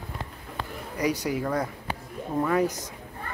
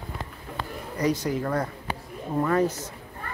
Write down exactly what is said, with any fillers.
É isso aí, galera. No mais,